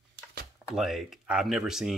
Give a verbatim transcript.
Like, I've never seen